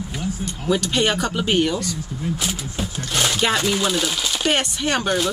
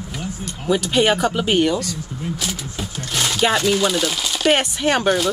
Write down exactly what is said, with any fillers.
Went to pay a couple of bills. Got me one of the best hamburgers